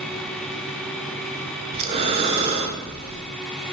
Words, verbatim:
(no speech)